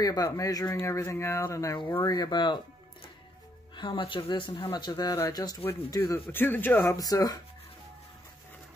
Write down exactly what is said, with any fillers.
about measuring everything out, and I worry about how much of this and how much of that. I just wouldn't do the do the job. So